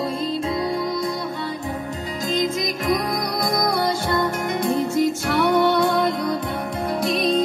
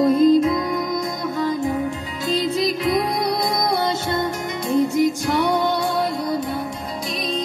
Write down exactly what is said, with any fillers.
ছলনা